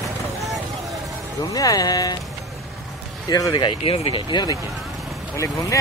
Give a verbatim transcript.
घूमने आए हैं। इधर तो दिखाई, इधर तो दिखाई, इधर देखिए, बोले घूमने